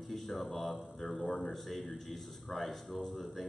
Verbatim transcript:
teach them about their Lord and their Savior, Jesus Christ. Those are the things